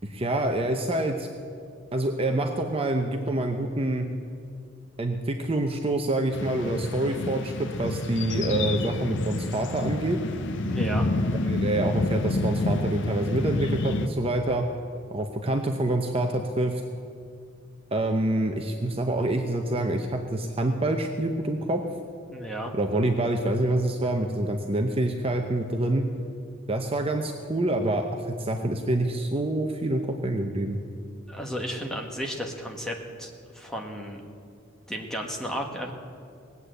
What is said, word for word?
Ja, er ist halt, also er macht doch mal, gibt noch mal einen guten Entwicklungsstoß, sage ich mal, oder Story-Fortschritt, was die äh, Sache mit Rons Vater angeht. Ja. Der ja auch erfährt, dass Rons Vater den teilweise mitentwickelt hat und so weiter. Auch auf Bekannte von Rons Vater trifft. Ähm, ich muss aber auch ehrlich gesagt sagen, ich habe das Handballspiel gut im Kopf. Ja. Oder Volleyball, ich weiß nicht, was es war, mit diesen ganzen Nennfähigkeiten drin. Das war ganz cool, aber abseits davon ist mir nicht so viel im Kopf hängen geblieben. Also ich finde an sich das Konzept von dem ganzen Arc